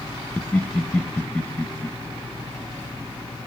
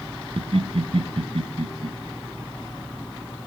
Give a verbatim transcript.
(no speech)